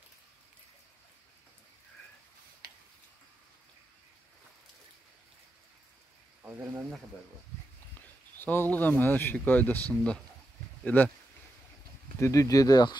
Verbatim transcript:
Azərbaycan nə xəbər var? Sağlıq həm hər şey qaydasında. Elə dedik gedə yaxşı.